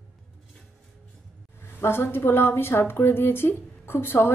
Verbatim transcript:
বাসন্তী পোলাও আমি সার্ভ করে দিয়েছি। খুব সহজ